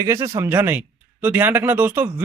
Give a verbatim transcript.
तरीके से समझा नहीं। तो ध्यान रखना दोस्तों।